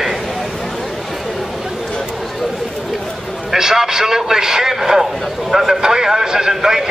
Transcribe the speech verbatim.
It's absolutely shameful that the Playhouse is inviting